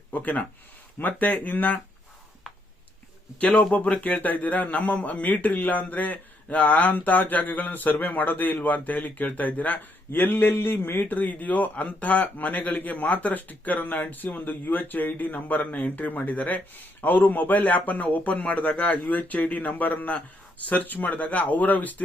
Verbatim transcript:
ಓಕೆನಾ. ಮತ್ತೆ ಇನ್ನ ಕೆಲವೊಬ್ಬೊಬ್ರು ಕೇಳ್ತಾ ಇದ್ದೀರಾ, ನಮ್ಮ ಮೀಟರ್ ಇಲ್ಲ ಅಂದ್ರೆ ಅಂತ ಜಾಗಗಳನ್ನು ಸರ್ವೆ ಮಾಡೋದೇ ಇಲ್ವಾ ಅಂತ ಹೇಳಿ ಕೇಳ್ತಾ ಇದ್ದೀರಾ. ಎಲ್ಲೆಲ್ಲಿ ಮೀಟರ್ ಇದೆಯೋ ಅಂತಹ ಮನೆಗಳಿಗೆ ಮಾತ್ರ ಸ್ಟಿಕ್ಕರ್ ಅನ್ನ ಅಂಟಿಸಿ ಒಂದು U H I D number ಅನ್ನ ಎಂಟ್ರಿ ಮಾಡಿದ್ದಾರೆ. ಅವರು ಮೊಬೈಲ್ ಆಪ್ ಅನ್ನ ಓಪನ್ ಮಾಡಿದಾಗ U H I D number ಅನ್ನ ಸರ್ಚ್ ಮಾಡಿದಾಗ ಅವರ ವಿಸ್ತೀರ್ಣ